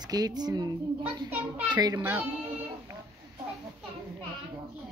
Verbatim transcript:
skates and trade them out.